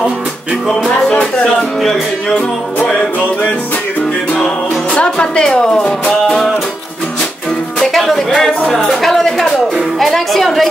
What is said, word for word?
Y como soy santiagueño no puedo decir que no. Zapateo. Déjalo, déjalo, déjalo, déjalo. En acción, Rey.